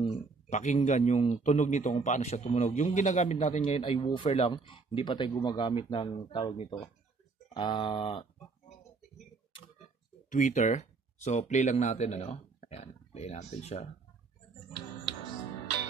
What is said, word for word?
pakinggan yung tunog nito kung paano siya tumunog. Yung ginagamit natin ngayon ay woofer lang, hindi pa tayo gumagamit ng tawag nito uh, tweeter. So play lang natin, ano, ayan, play natin siya.